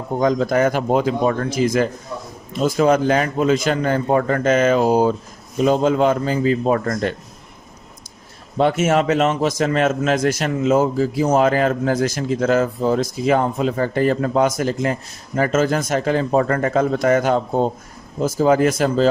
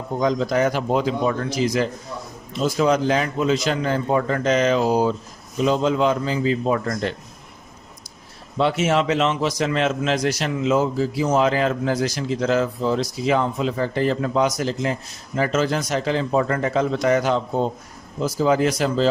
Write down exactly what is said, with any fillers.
आपको कल बताया था बहुत इंपॉर्टेंट चीज़ है। उसके बाद लैंड पोल्यूशन इम्पॉर्टेंट है और ग्लोबल वार्मिंग भी इम्पॉर्टेंट है। बाकी यहाँ पे लॉन्ग क्वेश्चन में अर्बनाइजेशन, लोग क्यों आ रहे हैं अर्बनाइजेशन की तरफ और इसकी क्या हार्मफुल इफेक्ट है, ये अपने पास से लिख लें। नाइट्रोजन साइकिल इंपॉर्टेंट है, कल बताया था आपको। उसके बाद ये सब